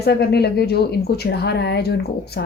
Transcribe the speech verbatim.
ऐसा करने लगे जो इनको चिढ़ा रहा है, जो इनको उकसा